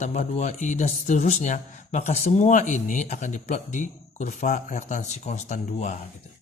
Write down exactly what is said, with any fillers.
tambah dua I, dan seterusnya, maka semua ini akan diplot di kurva reaktansi konstan dua gitu.